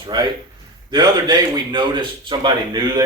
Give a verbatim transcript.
right? The other day we noticed somebody new there.